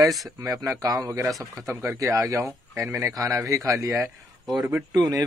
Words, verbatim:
guys मैं अपना काम वगैरह सब खत्म करके आ गया हूँ एंड मैंने खाना भी खा लिया है और बिट्टू ने